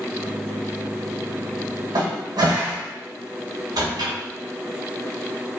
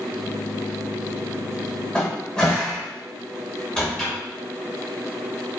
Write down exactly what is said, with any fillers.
(no speech)